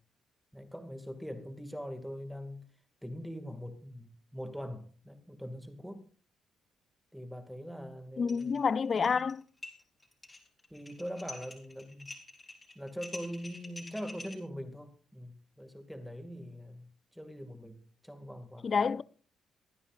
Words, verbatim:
Đấy, cộng với số tiền công ty cho thì tôi đang tính đi khoảng một một tuần đấy, một tuần sang Trung Quốc. Thì bà thấy là Ừ, nếu nhưng mà đi với ai? thì tôi đã bảo là là, là cho tôi, chắc là tôi sẽ đi một mình thôi. Ừ. Với số tiền đấy thì chưa đi được một mình trong vòng khoảng Thì đấy,